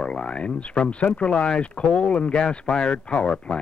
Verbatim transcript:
lines from centralized coal and gas-fired power plants.